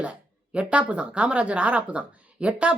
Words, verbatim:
எட்டாப்பு தான், காமராஜர் ஆறாப்பு தான். எட்டாப்பு